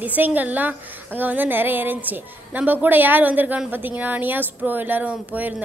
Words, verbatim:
டிசைன்கள்லாம் அங்கே வந்து நிறைய இருந்துச்சு. நம்ம கூட யார் வந்திருக்கான்னு பார்த்தீங்கன்னா நியாஸ் ப்ரோ எல்லாரும் போயிருந்தாங்க.